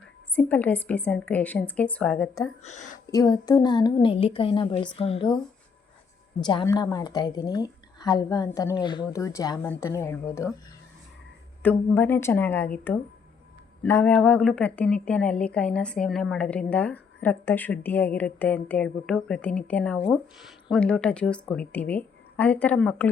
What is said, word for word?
Simple recipes and ಕ್ರಿಯೇಷನ್ಸ್ಗೆ ಸ್ವಾಗತ. ಇವತ್ತು ನಾನು ನೆಲ್ಲಿಕಾಯಿನ ಬಳಸ್ಕೊಂಡು ಜಾಮ್ನ ಮಾಡ್ತಾಯಿದ್ದೀನಿ. ಹಲ್ವಾ ಅಂತಲೂ ಹೇಳ್ಬೋದು, ಜಾಮ್ ಅಂತಲೂ ಹೇಳ್ಬೋದು. ತುಂಬಾ ಚೆನ್ನಾಗಾಗಿತ್ತು. ನಾವು ಯಾವಾಗಲೂ ಪ್ರತಿನಿತ್ಯ ನೆಲ್ಲಿಕಾಯಿನ ಸೇವನೆ ಮಾಡೋದ್ರಿಂದ ರಕ್ತ ಶುದ್ಧಿಯಾಗಿರುತ್ತೆ ಅಂತ ಹೇಳ್ಬಿಟ್ಟು ಪ್ರತಿನಿತ್ಯ ನಾವು ಒಂದು ಲೋಟ ಜ್ಯೂಸ್ ಕುಡಿತೀವಿ. ಅದೇ ಥರ ಮಕ್ಕಳು